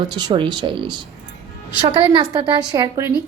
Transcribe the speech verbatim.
হচ্ছে সরিষা ইলিশ। সকালের নাস্তাটা শেয়ার করে নিই।